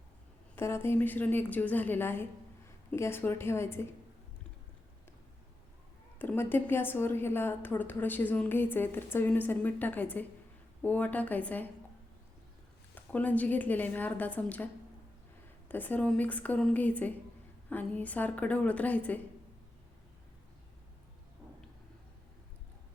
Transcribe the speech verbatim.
तर आता हे मिश्रण एकजीव झालेलं आहे. गॅसवर ठेवायचे. तर मध्यम गॅसवर ह्याला थोडं थोडं शिजवून घ्यायचं आहे. तर चवीनुसार मीठ टाकायचं आहे. ओवा टाकायचा आहे. कोलंजी घेतलेली आहे मी अर्धा चमचा. तर सर्व मिक्स करून घ्यायचं आहे आणि सारखं ढवळत राहायचं आहे.